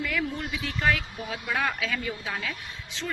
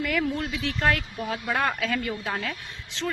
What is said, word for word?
में मूल विधि का एक बहुत बड़ा अहम योगदान है।